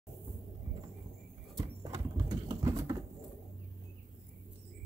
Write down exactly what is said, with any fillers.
(no speech)